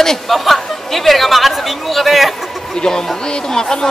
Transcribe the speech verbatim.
nih? Bapak, dia biar nggak makan seminggu katanya. Jangan begitu, makan